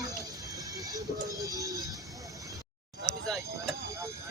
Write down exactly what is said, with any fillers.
আমি যাই।